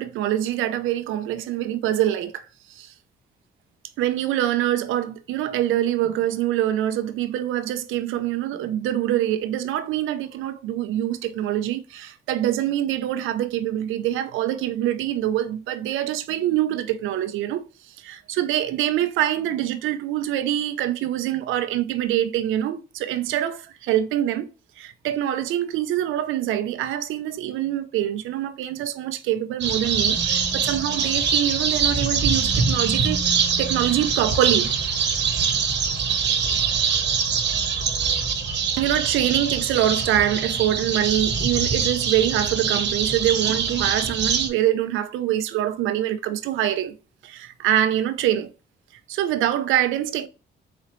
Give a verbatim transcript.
technology that are very complex and very puzzle like. When new learners or you know elderly workers, new learners, or the people who have just came from you know the, the rural area, it does not mean that they cannot do use technology. That doesn't mean they don't have the capability. They have all the capability in the world, but they are just very new to the technology, you know. So they they may find the digital tools very confusing or intimidating, you know. So instead of helping them, technology increases a lot of anxiety. I have seen this even in my parents. You know, my parents are so much capable more than me, but somehow they feel you know they're not able to use technology technology properly. You know, training takes a lot of time, effort, and money. Even it is very hard for the company, so they want to hire someone where they don't have to waste a lot of money when it comes to hiring and you know training. So without guidance,